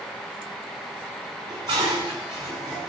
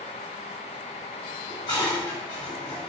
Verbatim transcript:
(no speech)